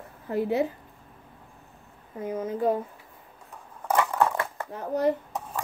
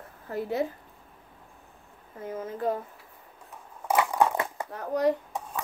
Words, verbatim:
how you did. And you want to go that way.